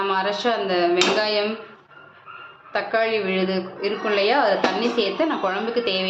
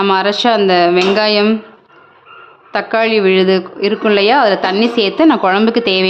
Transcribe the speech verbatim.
நம்ம அரைச்ச அந்த வெங்காயம் தக்காளி விழுது இருக்கும் இல்லையா, அதில் தண்ணி சேர்த்து நான் குழம்புக்கு தேவை